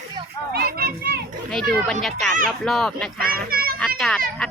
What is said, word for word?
ให้ดูบรรยากาศรอบๆนะคะอากาศ